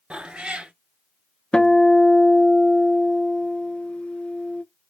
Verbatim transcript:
(no speech)